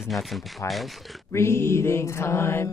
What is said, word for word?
Nuts and papayas. Reading time.